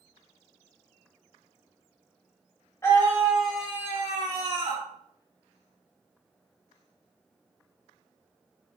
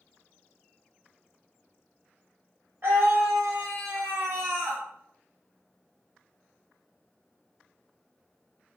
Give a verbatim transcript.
(no speech)